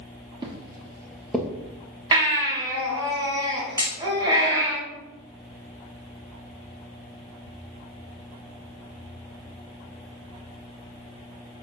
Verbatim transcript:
(no speech)